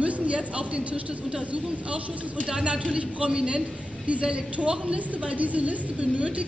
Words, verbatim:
müssen jetzt auf den Tisch des Untersuchungsausschusses und dann natürlich prominent die Selektorenliste, weil diese Liste benötigt